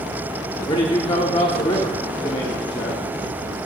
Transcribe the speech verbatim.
Where did you come across the river?